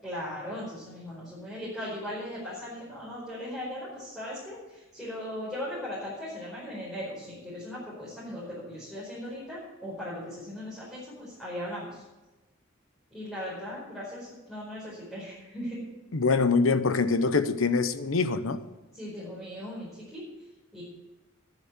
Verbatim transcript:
Claro, entonces me dijo: "No, eso es muy delicado". Yo igual le dije pasar, le dije: "No, no", yo le dije a ella: "No, pues, ¿sabes qué? Si lo llévame para tal fecha, llámame en enero. Si tienes una propuesta mejor de lo que yo estoy haciendo ahorita, o para lo que estoy haciendo en esa fecha, pues ahí hablamos". Y la verdad, gracias, no necesité. Bueno, muy bien, porque entiendo que tú tienes un hijo, ¿no? Sí, tengo mi hijo, mi chiqui, y